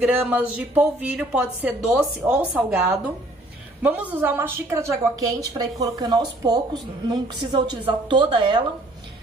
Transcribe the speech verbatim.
gramas de polvilho, pode ser doce ou salgado. Vamos usar uma xícara de água quente para ir colocando aos poucos, não precisa utilizar toda ela.